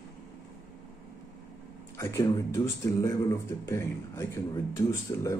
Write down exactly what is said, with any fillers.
I can reduce the level of the pain. I can reduce the level